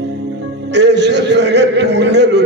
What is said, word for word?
Et je ferai tourner le